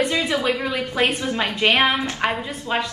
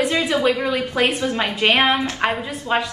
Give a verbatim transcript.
Wizards of Waverly Place was my jam. I would just watch